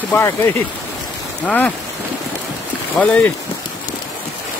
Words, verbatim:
Esse barco aí, ah, olha aí.